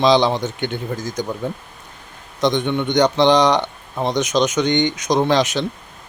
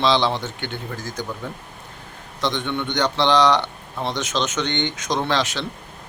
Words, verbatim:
মাল আমাদেরকে ডেলিভারি দিতে পারবেন। তাদের জন্য যদি আপনারা আমাদের সরাসরি শোরুমে আসেন